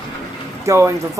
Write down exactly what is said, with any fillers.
going to